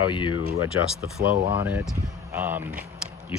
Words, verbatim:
how you adjust the flow on it. Um, you